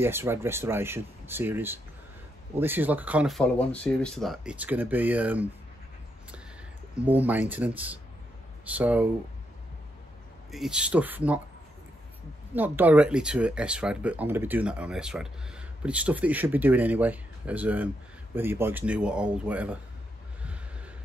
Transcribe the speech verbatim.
the Esarad Restoration series. Well, this is like a kind of follow-on series to that. It's going to be um, more maintenance, so it's stuff not not directly to Esarad, but I'm going to be doing that on Esarad. But it's stuff that you should be doing anyway, as um, whether your bike's new or old, whatever.